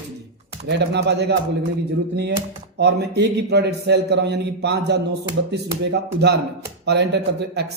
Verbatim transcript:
Rate अपना आ जाएगा, आपको लिखने की जरूरत नहीं है। और मैं एक ही प्रोडक्ट सेल कर रहा हूं यानी कि पांच हजार नौ सौ बत्तीस रुपए का उधार में, और एंटर करते